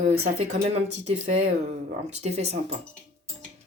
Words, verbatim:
Euh, ça fait quand même un petit effet, euh, un petit effet sympa.